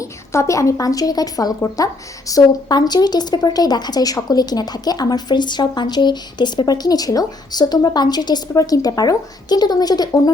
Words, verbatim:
তবে আমি পাঞ্চেরি guide follow করতাম। সো পাঞ্চেরি টেস্ট পেপারটাই দেখা যায় সকলে কিনে থাকে, আমার ফ্রেন্ডসরাও পাঞ্চেরি টেস্ট পেপার কিনেছিল। সো তোমরা পাঞ্চেরি টেস্ট পেপার কিনতে পারো, কিন্তু তুমি যদি অন্য